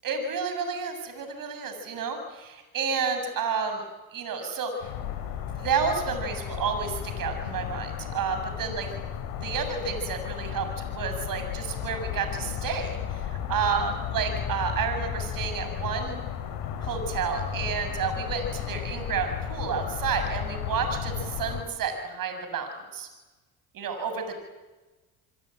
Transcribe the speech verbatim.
It really, really is, it really, really is, you know? And, um, you know, so those memories will always stick out in my mind, uh, but then, like, the other things that really helped was, like, just where we got to stay. Uh, like, uh, I remember staying at one hotel, and, uh, we went to their in-ground pool outside, and we watched it sunset behind the mountains, you know, over the